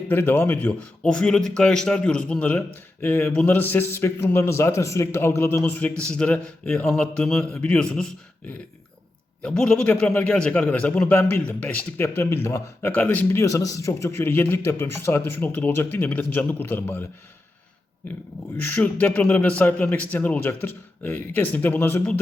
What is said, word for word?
devam ediyor. Ofiyolodik kayaçlar diyoruz bunları. E, bunların ses spektrumlarını zaten sürekli algıladığımı, sürekli sizlere e, anlattığımı biliyorsunuz. E, ya burada bu depremler gelecek arkadaşlar. Bunu ben bildim. Beşlik deprem bildim ha. Ya kardeşim biliyorsanız çok çok şöyle yedilik deprem şu saatte şu noktada olacak değil de milletin canını kurtarın bari. Şu depremlere bile sahiplenmek isteyenler olacaktır. E, kesinlikle bundan sonra bu